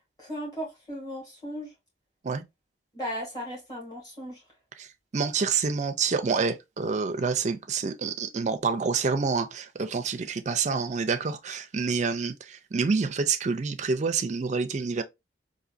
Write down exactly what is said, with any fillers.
Peu importe le mensonge, Ouais. bah, ça reste un mensonge. Mentir, c'est mentir. Bon, eh, heu, là, c'est c'est on on en parle grossièrement, hein, heu, quand il écrit pas ça, hein, on est d'accord. Mais, hem, mais oui, en fait, ce que lui, il prévoit, c'est une moralité universelle